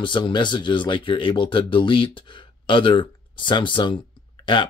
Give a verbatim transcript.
Samsung messages, like you're able to delete other Samsung apps.